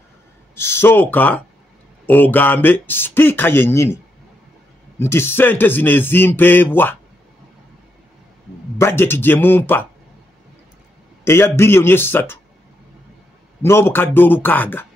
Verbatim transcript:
Soka ogambe speaker yennyini nti sente zino ezimpeebwa budget gye mumpa eya billion esatu n'obukadde olukaaga